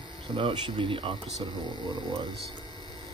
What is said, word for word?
So now it should be the opposite of what it was.